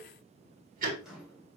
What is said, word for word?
(no speech)